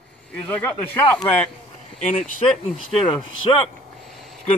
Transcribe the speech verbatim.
is I got the shop vac and it's sitting instead of sucked.